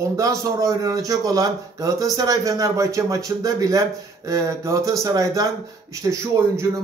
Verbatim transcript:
Ondan sonra oynanacak olan Galatasaray-Fenerbahçe maçında bile e, Galatasaray'dan işte şu oyuncunun